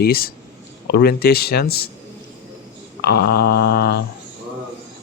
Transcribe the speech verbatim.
is orientations uh